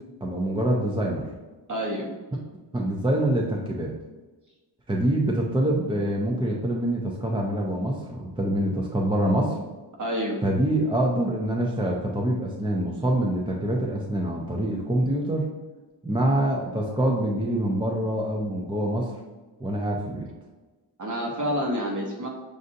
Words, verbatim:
أبقى مجرد ديزاينر. ايوه ديزاينر للتركيبات. فدي بتطلب آه، ممكن يطلب مني تاسكات اعملها جوه مصر، يطلب مني تاسكات بره مصر. ايوه فدي اقدر ان انا اشتغل كطبيب اسنان مصمم لتركيبات الاسنان عن طريق الكمبيوتر، مع تاسكات بتجيلي من بره او من جوه مصر وانا قاعد في البيت. انا فعلا يعني سمعت